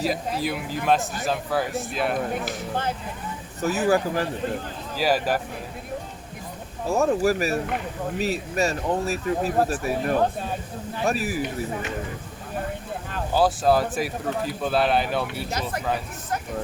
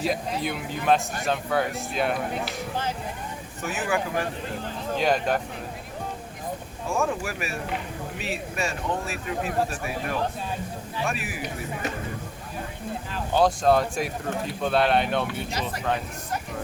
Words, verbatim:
Yeah, you you message them first, yeah. So you recommend it? Then? Yeah, definitely. A lot of women meet men only through people that they know. How do you usually meet women? Also, I'd say through people that I know, mutual friends.